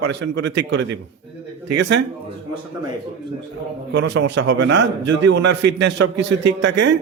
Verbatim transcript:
Operation করে ঠিক করে দিব, ঠিক আছে, কোনো সমস্যা হবে না যদি ওনার ফিটনেস সবকিছু ঠিক থাকে।